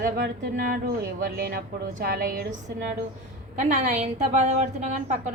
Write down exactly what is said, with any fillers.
బాధపడుతున్నాడు, ఎవరు లేనప్పుడు చాలా ఏడుస్తున్నాడు. కానీ నా ఎంత బాధపడుతున్నా కానీ పక్కన